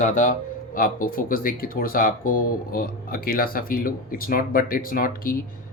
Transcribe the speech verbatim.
ज़्यादा आप फ़ोकस देख के थोड़ा-सा आपको अ, अकेला-सा फ़ील हो। It's not but it's not कि